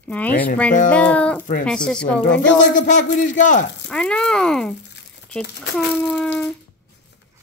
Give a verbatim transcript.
Nice. Brandon, Brandon Bell, Bell Francisco Lindor. Feels like the pack we just got. I know. Jake Conner.